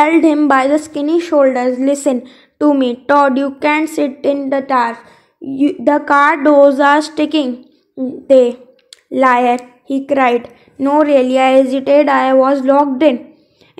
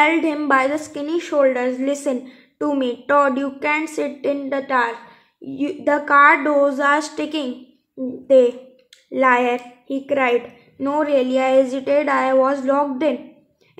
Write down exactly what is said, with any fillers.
held him by the skinny shoulders. "Listen to me, Todd. You can't sit in the dark. You, the car doors are sticking." "They liar," he cried. "No, really," I hesitated. "I was locked in."